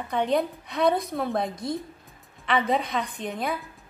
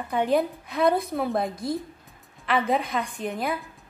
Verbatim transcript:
kalian harus membagi agar hasilnya